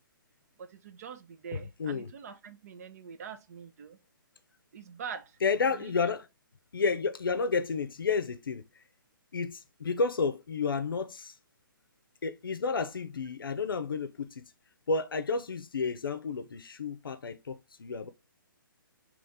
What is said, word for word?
but it will just be there and it Mm. won't affect me in any way. That's me though. It's bad. Yeah, It's that really you're bad. not. Yeah, you're, you're not getting it. Here's the thing. It's because of you are not. it- It's not as if the. I don't know. How I'm going to put it, but I just used the example of the shoe part I talked to you about.